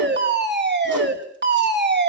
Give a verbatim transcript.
(no speech)